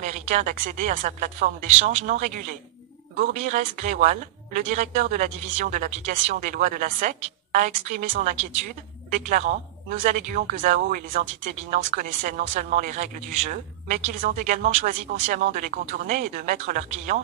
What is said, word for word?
américain d'accéder à sa plateforme d'échange non régulée. Gurveer S. Grewal, le directeur de la division de l'application des lois de la S E C, a exprimé son inquiétude, déclarant « Nous alléguons que Zhao et les entités Binance connaissaient non seulement les règles du jeu, mais qu'ils ont également choisi consciemment de les contourner et de mettre leurs clients